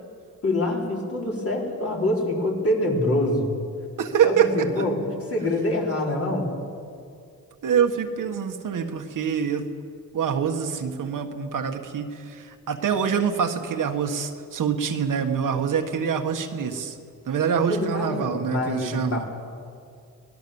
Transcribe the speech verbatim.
Fui lá, fiz tudo certo, o arroz ficou tenebroso. Eu pensei, pô, acho que o segredo é errar, né, não? Eu fico pensando isso também, porque eu- o arroz, assim, foi uma, uma parada que até hoje eu não faço aquele arroz soltinho, né? Meu arroz é aquele arroz chinês. Na verdade, é arroz de carnaval, né? Que eles Mas chamam. tá.